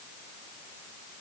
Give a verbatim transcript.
(no speech)